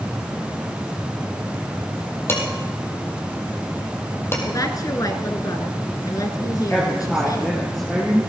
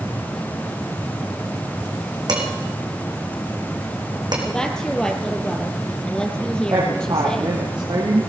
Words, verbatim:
Go back to your wife, little brother, and let me hear what she said.